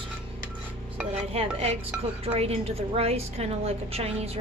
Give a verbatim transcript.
so that I'd have eggs cooked right into the rice, kind of like a Chinese